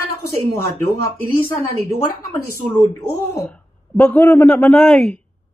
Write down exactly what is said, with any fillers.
Anak ko sa imuha do nga ilisa na ni do wala naman isulod oh. Bago naman na manay.